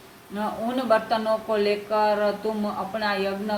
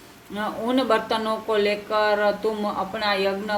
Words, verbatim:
उन बर्तनों को लेकर तुम अपना यज्ञ